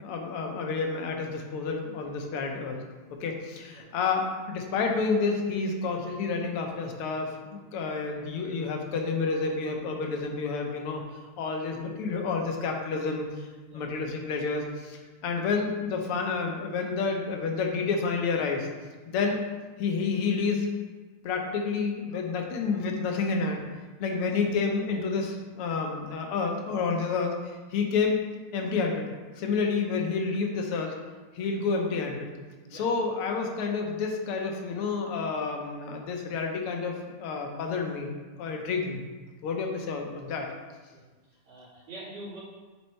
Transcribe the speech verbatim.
uh, available at his disposal on this planet Earth. Okay, uh, despite doing this, he is constantly running after stuff. Uh, you you have consumerism, you have urbanism, you have you know all this material, all this capitalism, materialistic pleasures, and when the fi- uh, when the when the D Day finally arrives, then he he, he leaves practically with nothing with nothing in hand. Like when he came into this um, uh, earth or on this earth, he came empty-handed. Similarly, when he'll leave this earth, he'll go empty-handed. So I was kind of this kind of you know um, uh, this reality kind of uh, puzzled me or intrigued me. What do you have to say on on that?